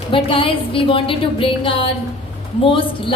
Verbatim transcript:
But guys, we wanted to bring our most